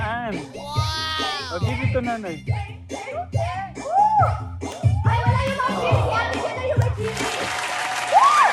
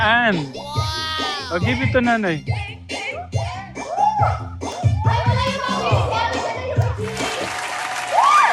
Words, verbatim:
And, wow. Oh, give it to nanay.